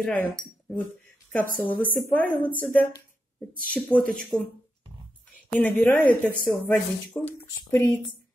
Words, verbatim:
Собираю вот капсулу, высыпаю вот сюда щепоточку и набираю это все в водичку, шприц.